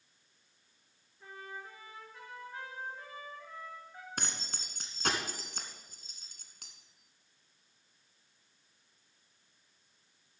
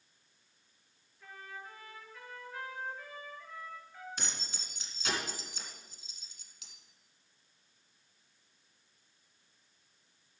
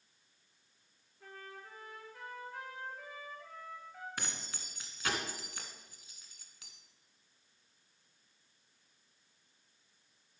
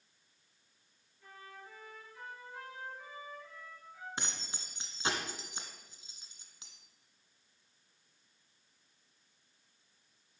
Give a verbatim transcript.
(no speech)